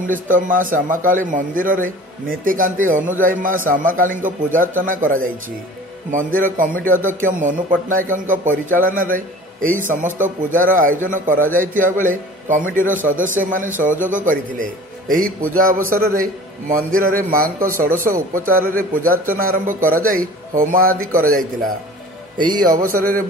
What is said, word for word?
मुंडिस्थ माँ श्यामाकाली मंदिर रे नीतिकांति अनुजाई माँ श्यामाकाली पूजार्चना करा जायछि। मंदिर कमिटी अध्यक्ष मनु पट्टनायक परिचालन रे एही समस्त पूजार आयोजन करा जायथिया बेले कमिटीर सदस्य माने सहयोग करथिले। एही पूजा अवसर रे मंदिर रे मां को षोडश उपचार रे पूजार्चना आरंभ करा जाई होम आदि करा जायतिला। एही अवसर रे